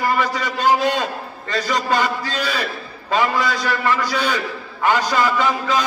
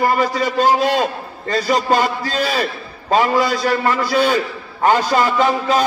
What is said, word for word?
বলবো এসব বাদ দিয়ে বাংলাদেশের মানুষের আশা আকাঙ্ক্ষা